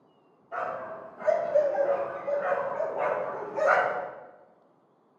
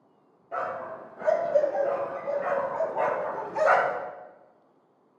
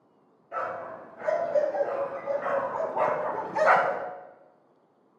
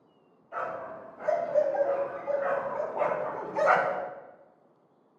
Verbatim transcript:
(no speech)